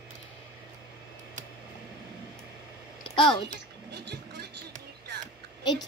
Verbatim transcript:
Oh. It just, it just glitched and you stuck. It's